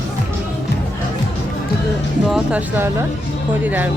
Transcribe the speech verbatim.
Burada doğal taşlarla kolyeler var.